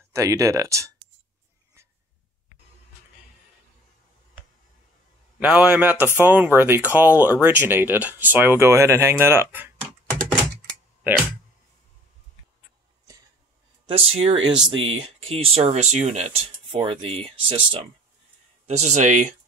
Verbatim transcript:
that you did it. Now I am at the phone where the call originated, so I will go ahead and hang that up. There. This here is the key service unit for the system. This is a